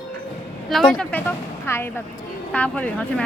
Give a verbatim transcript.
เราไม่จำเป็นต้องถ่ายแบบตามคนอื่นเขาใช่ไหม